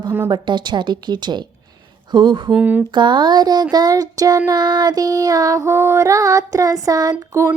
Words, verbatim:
भामा भट्टाचार्य की जय। हुहुंकार गर्जना दिया हो रात्र सद्गुण